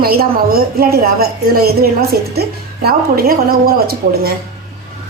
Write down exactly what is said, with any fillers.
மைதா மாவு இல்லாட்டி ரவை இதில் எது வேணாலும் சேர்த்துட்டு ரவை போடுங்க, கொஞ்சம் ஊற வச்சு போடுங்க.